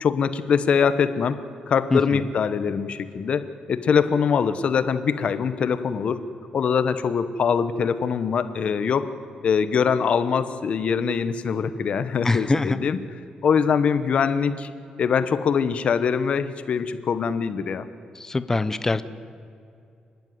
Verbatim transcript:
Çok nakitle seyahat etmem. Hı Kartlarımı hı. iptal ederim bir şekilde. E, telefonumu alırsa zaten bir kaybım telefon olur. O da zaten çok böyle pahalı bir telefonum var eee, yok. Eee, gören almaz, eee, yerine yenisini bırakır yani öyle söyleyeyim. O yüzden benim güvenlik, eee, ben çok kolay inşa ederim ve hiç benim için problem değildir ya. Süpermiş ger